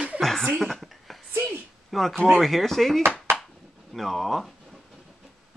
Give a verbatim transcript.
Sadie, Sadie. You want to come, come over here, Sadie? No.